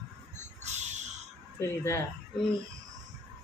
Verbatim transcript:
தெரியுதா? ம்